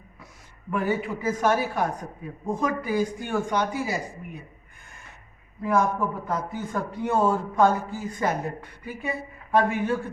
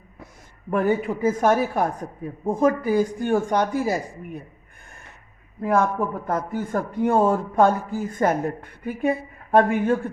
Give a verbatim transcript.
बड़े छोटे सारे खा सकते हैं। बहुत टेस्टी और सादी रेसिपी है। मैं आपको बताती हूँ सब्जियों और फल की सैलड। ठीक है, अब वीडियो की